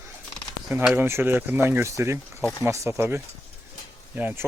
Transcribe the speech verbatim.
Bakın hayvanı şöyle yakından göstereyim. Kalkmazsa tabii. Yani çok